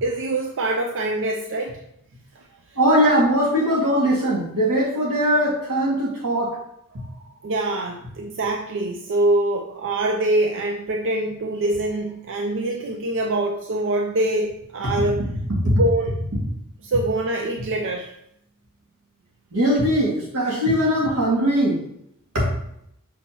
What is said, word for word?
is used part of kindness, right? Oh yeah, most people don't listen. They wait for their turn to talk. Yeah, exactly. So are they and pretend to listen and we're thinking about so what they are going so gonna eat later. Guilty, especially when I'm hungry.